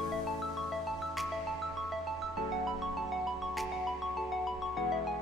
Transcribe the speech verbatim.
(no speech)